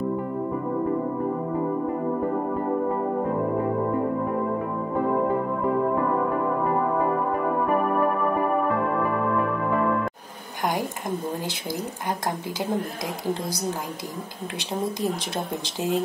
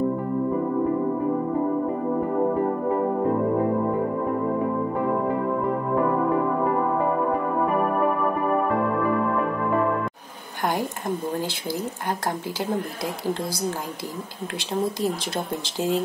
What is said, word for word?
Hi, I'm Bhuvaneshwari. I have completed my B Tech in twenty nineteen in Krishnamurthy Institute of Engineering